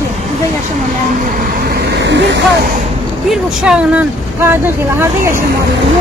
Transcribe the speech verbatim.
Burada yaşamalı bir, bir uşaqla qadın ilə harada yaşamalıyım?